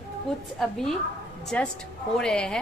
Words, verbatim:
कुछ अभी जस्ट हो रहे हैं।